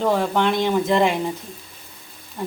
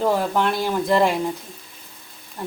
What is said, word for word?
જો હવે પાણી આમાં જરાય નથી.